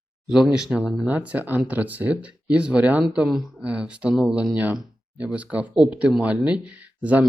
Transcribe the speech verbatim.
Зовнішня ламінація антрацит. І з варіантом встановлення, я би сказав, оптимальний, замість